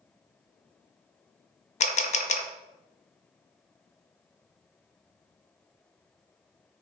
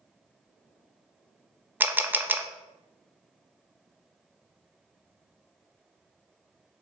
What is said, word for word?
(no speech)